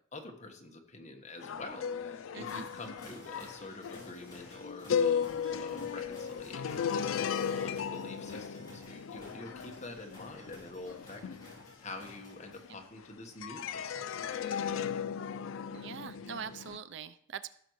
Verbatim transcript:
other person's opinion as well. If you've come to a sort of agreement or a, a reconciliation of belief systems, you, you, you'll keep that in mind, and it'll affect how you end up talking to this new person. Yeah, no, absolutely. That's